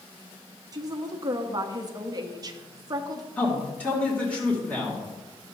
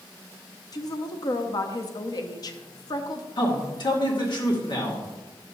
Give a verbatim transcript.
She was a little girl about his own age, freckled. Oh, tell me the truth now.